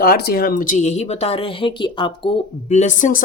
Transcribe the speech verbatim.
cards यहाँ मुझे यही बता रहे हैं कि आपको ब्लेसिंग्स